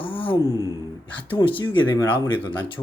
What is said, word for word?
처음 하통을 씌우게 되면 아무래도 난초